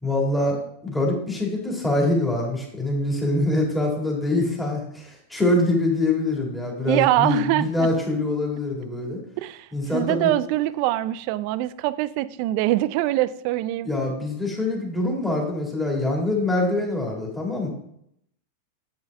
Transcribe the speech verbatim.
Valla garip bir şekilde sahil varmış. Benim lisemin etrafında değil, sahil. Çöl gibi diyebilirim ya. Biraz Ya bir bina çölü olabilirdi böyle. İnsan sizde de tabii, özgürlük varmış ama biz kafes içindeydik öyle söyleyeyim. ya bizde şöyle bir durum vardı. Mesela yangın merdiveni vardı, tamam mı?